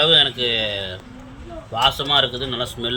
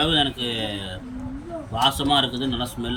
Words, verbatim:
எனக்கு வாசமாக இருக்குது, நல்லா ஸ்மெல்